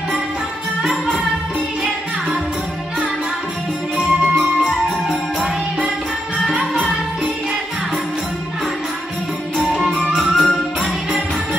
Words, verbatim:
(no speech)